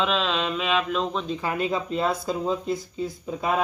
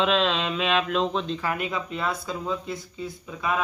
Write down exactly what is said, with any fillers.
और मैं आप लोगों को दिखाने का प्रयास करूंगा किस किस प्रकार